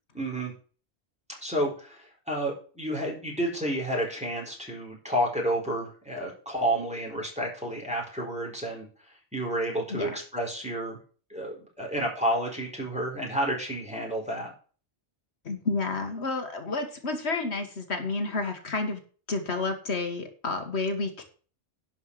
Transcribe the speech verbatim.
Mhm. So, uh, you had you did say you had a chance to talk it over, uh, calmly and respectfully afterwards, and you were able to Yeah. express your uh, uh, an apology to her, and how did she handle that? Yeah. Well, uh, what's what's very nice is that me and her have kind of developed a uh, way we